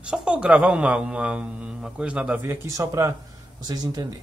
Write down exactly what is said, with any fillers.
Só vou gravar uma, uma, uma coisa nada a ver aqui só para vocês entenderem.